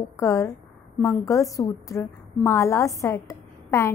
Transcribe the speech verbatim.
कर मंगलसूत्र, माला set, pant